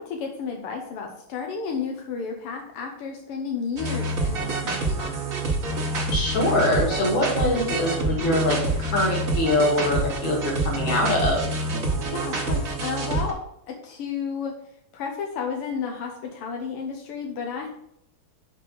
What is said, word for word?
To get some advice about starting a new career path after spending years. Sure. So what kind of field would your like current field or the field you're coming out of? Uh, well, uh, to preface, I was in the hospitality industry, but I